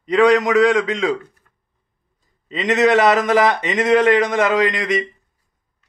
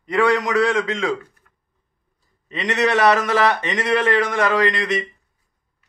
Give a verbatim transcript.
ఇరవై మూడు వేలు బిల్లు ఎనిమిది వేల ఆరు వందల ఎనిమిది వేల ఏడు వందల అరవై ఎనిమిది